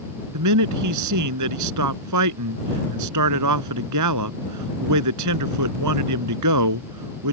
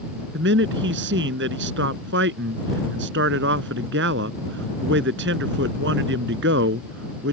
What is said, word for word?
The minute he seen that he stopped fighting and started off at a gallop, the way the tenderfoot wanted him to go, which